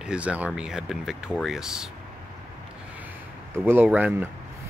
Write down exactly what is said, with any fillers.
his army had been victorious. The willow wren